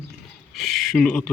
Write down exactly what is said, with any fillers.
Şunu atalım.